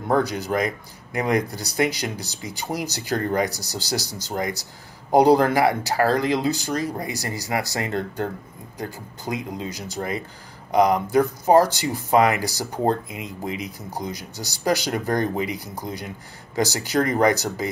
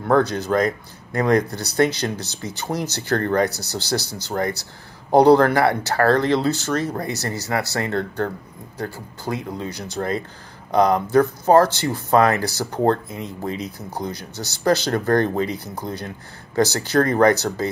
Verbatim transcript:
emerges, right? Namely, the distinction between security rights and subsistence rights, although they're not entirely illusory, right? He's, and he's not saying they're, they're, they're complete illusions, right? Um, they're far too fine to support any weighty conclusions, especially the very weighty conclusion that security rights are based